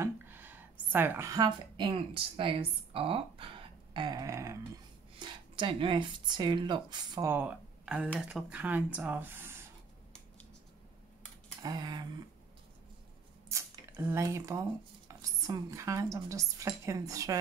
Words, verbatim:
So I have inked those up. Um, don't know if to look for a little kind of um, label of some kind. I'm just flicking through.